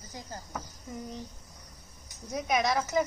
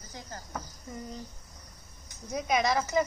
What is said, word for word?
जे काढ़ा रख ले।